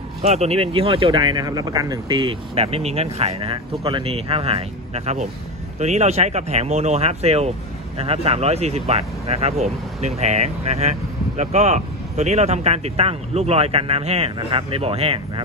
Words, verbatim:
ก็ตัวนี้เป็นยี่ห้อโจไดนะครับรับประกันหนึ่งปีแบบไม่มีเงื่อนไขนะฮะทุกกรณีห้ามหายนะครับผมตัวนี้เราใช้กับแผงโมโนฮาร์ฟเซลนะครับสามร้อยสี่สิบวัตต์นะครับผมหนึ่งแผงนะฮะแล้วก็ตัวนี้เราทำการติดตั้งลูกลอยกันน้ำแห้งนะครับในบ่อแห้งนะครับ